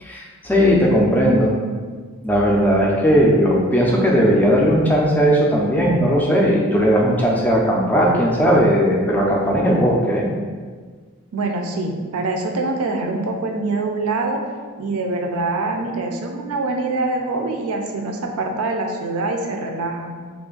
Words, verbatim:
Sí, te comprendo. La verdad es que yo pienso que debería darle un chance a eso también, no lo sé, y tú le das un chance a acampar, quién sabe, pero acampar en el bosque, ¿eh? Bueno, sí, para eso tengo que dejar un poco el miedo a un lado y de verdad, mira, eso es una buena idea de hobby y así uno se aparta de la ciudad y se relaja.